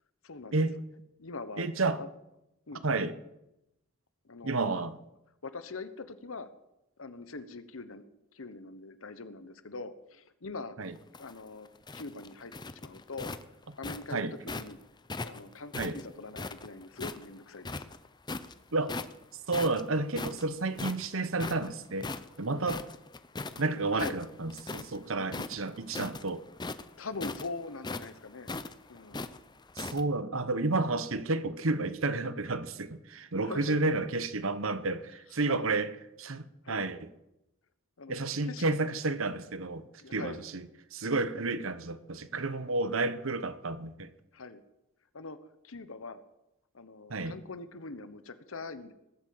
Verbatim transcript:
そうなんです。え、今は、え、じゃうん、あ、はい。あ今の、は、私が行った時は、あの、にせんじゅうきゅうねん、きゅうねんなんで大丈夫なんですけど、今、はい。あの、キューバに入ってしまうと、アメリカに行くはい。時に、あの、観はい。光ビザ取らなきゃいけないんですごくめんどくさいです。うわ、そうなんだ。あ、結構それ最近指定されたんですね。また仲が悪くなったんです。そこから一段、一段と。多分そうなんじゃないですかね。そうなんあ、でも今の話聞いて結構キューバ行きたくなってたんですよ。うん。ろくじゅうねんだいの景色満々みたいな。次今これ、さ、はい。あの、え写真景色、検索してみたんですけど、キューバはい。の写真。すごい古い感じだったし、車もだいぶ古かったんで。はい。あの、キューバは、あの、はい。観光に行く分にはむちゃくちゃいい